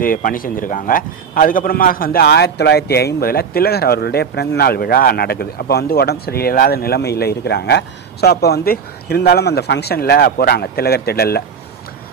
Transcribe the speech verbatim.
பணி செஞ்சுருக்காங்க. அதுக்கப்புறமாக வந்து ஆயிரத்தி தொள்ளாயிரத்தி ஐம்பதில் திலகர் அவர்களுடைய பிறந்தநாள் விழா நடக்குது. அப்போ வந்து உடம்பு சரியில்லாத நிலைமையில் இருக்கிறாங்க. ஸோ அப்போ வந்து இருந்தாலும் அந்த ஃபங்க்ஷனில் போகிறாங்க திலகர் திடலில்.